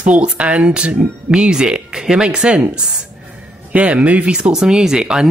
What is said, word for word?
sports and music. It makes sense. Yeah, movie, sports and music. I